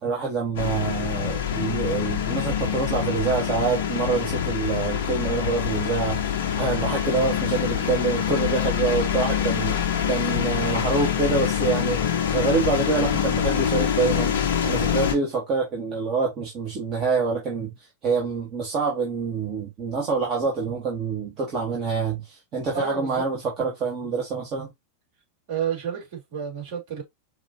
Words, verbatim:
الواحد لما ي- مثلا كنت بطلع في الإذاعة ساعات، مرة نسيت ال- الكلمة اللي أنا بقولها في الإذاعة. أنا بحكي ده واقف مش قادر يتكلم، الكل ضحك بقى وبتاع. واحد كان كان محروق كده، بس يعني الغريب بعد كده الواحد كان بيحب يشارك دايما. الذكريات دي بتفكرك إن الغلط مش مش النهاية، ولكن هي م- مش صعب، إن من أصعب اللحظات اللي ممكن تطلع منها يعني. أنت في اه حاجة معينة بالظبط. بتفكرك في أيام المدرسة مثلا؟ آه، شاركت في نشاط